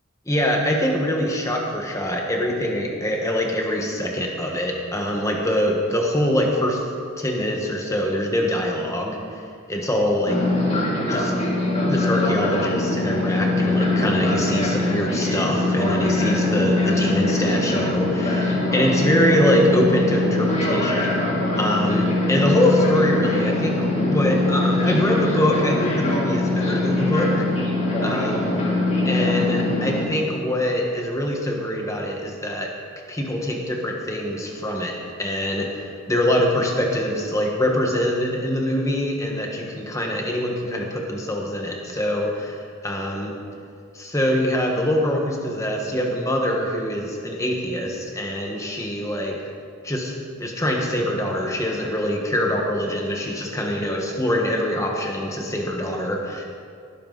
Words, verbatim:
Yeah, I think really shot for shot, everything I I like every second of it. Um, like, the the whole, like, first ten minutes or so, there's no dialogue. It's all, like, just this archaeologist in Iraq and, like, kinda he sees some weird stuff, and then he sees the the demon statue, and it's very, like, open to interpretation. Um, and the whole story really, I think what, um I've read the book, I think the movie is better than the book. Um, and I think what is really so great about it is that people take different things from it, and there are a lot of perspectives, like, represented in the movie, and that you can kinda anyone can kinda put themselves in it. So, um, so you have the little girl who's possessed, you have the mother who is an atheist, and she, like, just is trying to save her daughter. She doesn't really care about religion, but she's just kinda, you know, exploring every option to save her daughter.